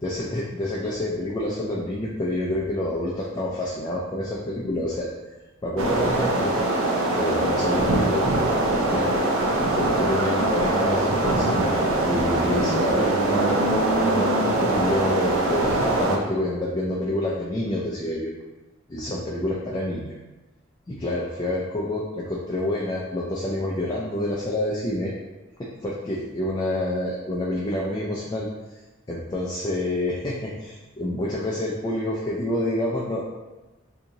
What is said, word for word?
de, ese, de esa clase de películas son los niños, pero yo creo que los adultos estamos fascinados con esas películas. O sea, me acuerdo por ejemplo, que voy a andar viendo películas de niños, decía yo, y son películas para niños. Y claro, fui a ver Coco, la encontré buena, los dos salimos llorando de la sala de cine, porque es una, una película muy emocional. Entonces, muchas veces el público objetivo, digamos, no,